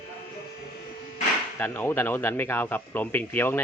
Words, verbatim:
ดันเอาดันเอาดันไม่เข้าครับลมเป็นเกลียวนะ